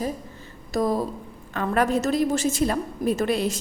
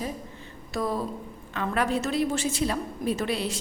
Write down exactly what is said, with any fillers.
তো আমরা ভেতরেই বসেছিলাম, ভেতরে এসে